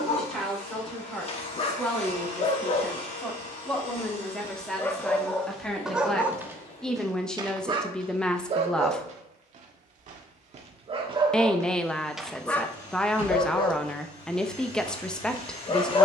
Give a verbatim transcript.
Each child felt her heart swelling with discontent, for what woman was ever satisfied with apparent neglect, even when she knows it to be the mask of love? Nay, nay, lad, said Seth, thy honour's our honour, and if thee get'st respect, least